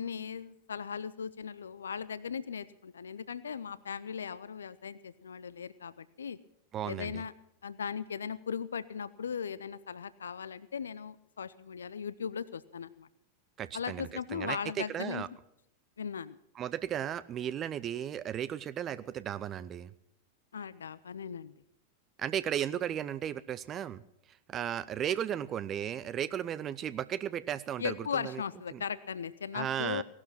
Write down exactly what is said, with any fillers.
కొన్ని సలహాలు, సూచనలు వాళ్ళ దగ్గర నుంచి నేర్చుకుంటాను. ఎందుకంటే మా ఫ్యామిలీలో ఎవరు వ్యవసాయం చేసిన వాళ్ళు లేరు కాబట్టి, బావుందండి. ఏదైనా ఆహ్, దానికి ఏదైనా పురుగు పట్టినప్పుడు ఏదైనా సలహా కావాలంటే నేను సోషల్ మీడియాలో, యూట్యూబ్‌లో చూస్తాననమాట. అలా ఖచ్చితంగాను. చూసినప్పుడు ఖచ్చితంగానే. వాళ్ళ అయితే ఇక్కడ దగ్గర నుంచి విన్నాను. మొదటిగా మీ ఇల్లనేది రేకుల షెడ్డా? లేకపోతే డాబానా అండి? ఆ! డాబానేనండి. అంటే ఇక్కడ ఎందుకు అడిగానంటే ఈ ప్రశ్న ఆహ్, రేకులదనుకోండి, రేకుల మీద నుంచి బకెట్లు పెట్టేస్తా ఉంటారు. ఎక్కువ గుర్తుందా వర్షం మీకు? వస్తది. చిన్ కరెక్ట్ అండి. ఆ! చిన్నప్పుడు